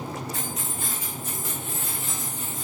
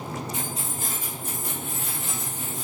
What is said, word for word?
(no speech)